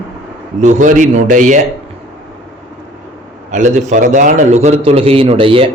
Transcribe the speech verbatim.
லுஹரினுடைய அல்லது ஃபரதான லுஹர் தொழுகையினுடைய